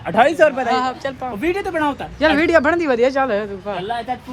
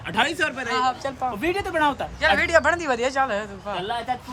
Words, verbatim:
अठाई सौ रुपए वीडियो तो बनाओ चल वीडियो बनती वधिया चल